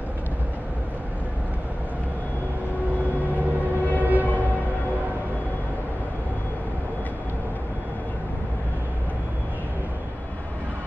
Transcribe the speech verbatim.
(no speech)